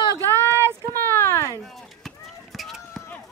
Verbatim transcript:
guys, come on.